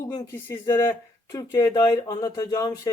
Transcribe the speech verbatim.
Bugünkü sizlere Türkçe'ye dair anlatacağım şey